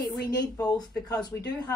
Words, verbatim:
We need both because we do have